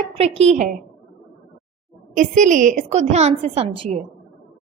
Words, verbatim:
Tricky है, इसीलिए इसको ध्यान से समझिए।